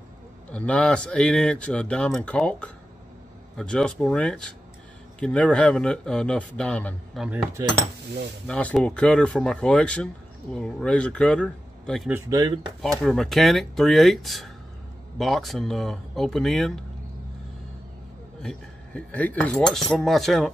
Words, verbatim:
a nice eight inch uh, diamond caulk adjustable wrench. You can never have en enough diamond, I'm here to tell you. Love it. Nice little cutter for my collection, a little razor cutter. Thank you, Mister David. Popular Mechanic three eighths box and uh, open end. He, he, he's watched some of my channel